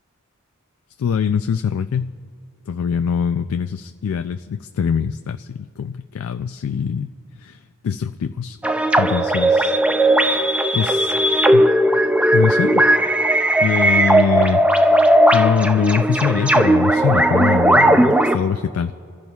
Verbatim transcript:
Todavía no se desarrolla, todavía no, no tiene esos ideales extremistas y complicados y destructivos. Entonces, pues, no sé. Eh, no, no, no, no, no, no, no, no, no, no, no, no, no, estado vegetal.